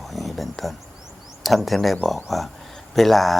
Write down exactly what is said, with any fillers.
อย่างนี้เป็นต้นท่านถึงได้บอกว่าเวลา